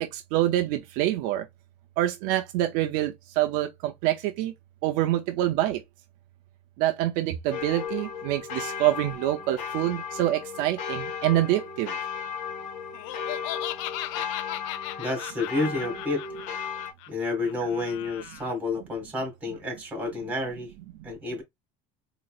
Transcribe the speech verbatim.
exploded with flavor, or snacks that revealed subtle complexity over multiple bites. That unpredictability makes discovering local food so exciting and addictive. That's the beauty of it. You never know when you'll stumble upon something extraordinary, and even